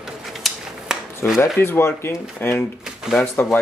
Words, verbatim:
So that is working, and that's the